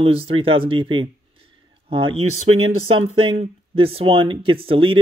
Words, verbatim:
loses three thousand D P. Uh, you swing into something, this one gets deleted.